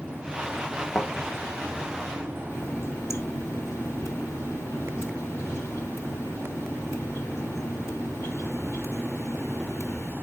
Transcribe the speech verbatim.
(no speech)